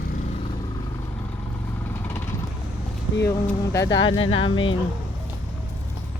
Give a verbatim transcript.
yung dadaanan namin.